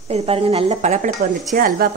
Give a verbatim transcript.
இது பாருங்கள், நல்ல பளபளப்பு வந்துருச்சு. அல்வா